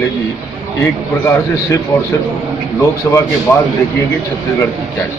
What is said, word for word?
एक प्रकार से सिर्फ और सिर्फ लोकसभा के बाद देखिए कि छत्तीसगढ़ की क्या